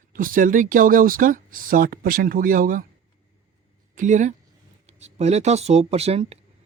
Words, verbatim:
तो सैलरी क्या हो गया उसका, साठ परसेंट हो गया होगा। क्लियर है, पहले था सौ परसेंट,